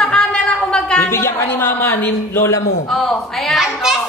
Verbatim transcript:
Sa camera ko magkano. Bibigyan ka ni mama, ni lola mo. Oh, ayan.